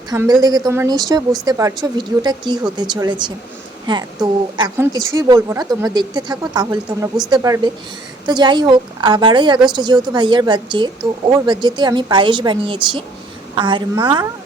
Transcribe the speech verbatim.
Thumbnail দেখে তোমরা নিশ্চয়ই বুঝতে পারছো ভিডিওটা কি হতে চলেছে। হ্যাঁ, তো এখন কিছুই বলবো না, তোমরা দেখতে থাকো তাহলে তোমরা বুঝতে পারবে। তো যাই হোক, বারোই আগস্ট যেহেতু ভাইয়ার বার্থডে, তো ওর বার্থডেতে আমি পায়েস বানিয়েছি। আর মা